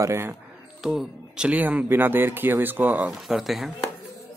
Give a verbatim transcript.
रहे हैं। तो चलिए हम बिना देर किए अब इसको करते हैं।